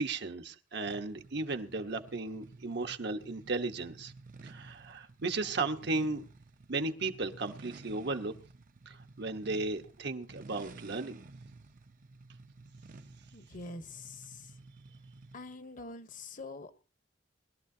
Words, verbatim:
patience, and even developing emotional intelligence, which is something many people completely overlook when they think about learning. Yes. And also,